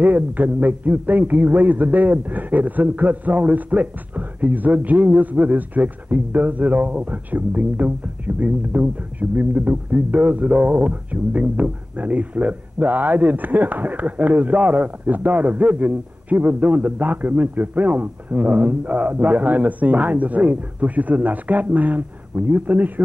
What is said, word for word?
head can make you think he raised the dead. Edison cuts all his flicks. He's a genius with his tricks. He does it all. Shoom-ding-doom, shoom-ding-doom, shoom-ding-doom. He does it all. Shoom-ding-doom. Man, he flipped. No, I did too. And his daughter, his daughter Vivian, she was doing the documentary film. Mm-hmm. uh, uh, document, behind the scenes. Behind the scenes. Right. So she said, now, Scatman, when you finish your